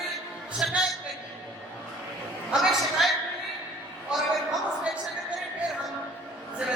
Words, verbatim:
शिकायत करी, हमें शिकायत मिली और अगर हम उस एक्शन करें फिर हम